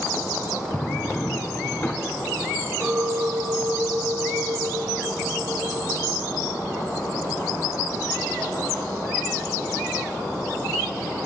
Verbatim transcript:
(no speech)